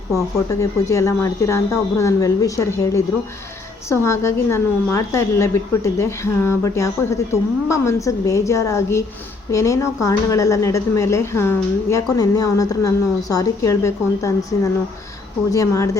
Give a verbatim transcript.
ಫೋಟೋಗೆ ಪೂಜೆ ಎಲ್ಲ ಮಾಡ್ತೀರಾ ಅಂತ ಒಬ್ಬರು ನನ್ನ ವೆಲ್ ವಿಷರ್ ಹೇಳಿದರು. ಸೊ ಹಾಗಾಗಿ ನಾನು ಮಾಡ್ತಾ ಇರಲಿಲ್ಲ, ಬಿಟ್ಬಿಟ್ಟಿದ್ದೆ. ಬಟ್ ಯಾಕೋ ಸತಿ ತುಂಬ ಮನ್ಸಿಗೆ ಬೇಜಾರಾಗಿ ಏನೇನೋ ಕಾರಣಗಳೆಲ್ಲ ನಡೆದ ಮೇಲೆ ಯಾಕೋ ನಿನ್ನೆ ಅವನ ಹತ್ರ ನಾನು ಸಾರಿ ಕೇಳಬೇಕು ಅಂತ ಅನಿಸಿ ನಾನು ಪೂಜೆ ಮಾಡಿದೆ.